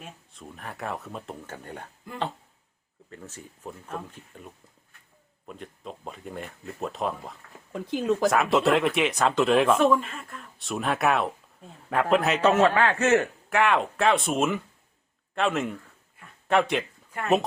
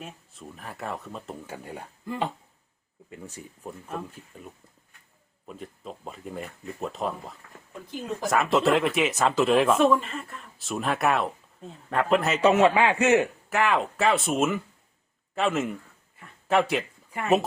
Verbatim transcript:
ศูนย์ห้าเก้าขึ้นมาตรงกันได้ล่ะเอ้าเป็นจังซี่ฝนคนคิดลุกฝนจะตกบ่ที่จังได๋หรือปวดท้องบ่คนขิงลุกสามตัวตัวไหนก็เจ๊สามตัวตัวไหนก็ศูนย์ห้าเก้าศูนย์ห้าเก้านะเพิ่นให้ต้องงวดมากคือเก้าเก้าศูนย์เก้าหนึ่งเก้าเจ็ด